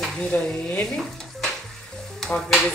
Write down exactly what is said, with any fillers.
Vira ele. Ó,